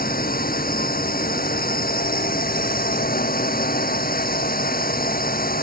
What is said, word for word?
(no speech)